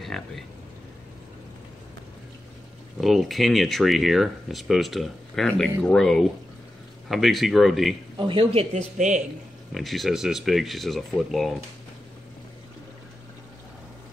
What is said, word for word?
happy. A little Kenya tree here is supposed to apparently mm-hmm. grow. How big does he grow, Dee? Oh, he'll get this big. When she says this big, she says a foot long.